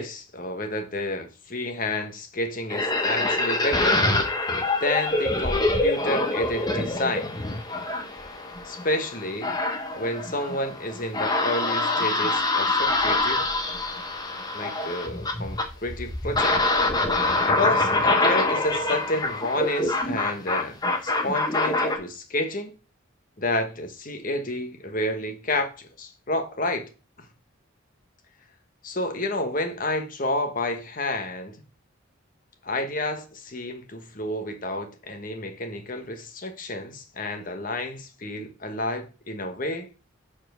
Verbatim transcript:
Yes, uh, whether the freehand sketching is actually better than the computer aided design, especially when someone is in the early stages of a creative, like uh, um, creative project, because there is a certain rawness and uh, spontaneity to sketching that CAD rarely captures. Ro- right. So, you know, when I draw by hand, ideas seem to flow without any mechanical restrictions, and the lines feel alive in a way